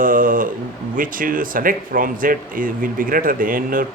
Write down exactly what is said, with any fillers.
uh, which select from Z will be greater than